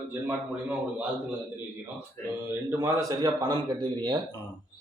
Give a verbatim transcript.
ஜென்மார்ட் மூலியமா உங்களுக்கு வாழ்த்துக்களை தெரிவிக்கிறோம். ரெண்டு மாதம் சரியா பணம் கட்டிக்கிறீங்க.